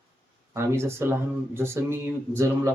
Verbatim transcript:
आम्ही जसं लहान जसं मी जन्मला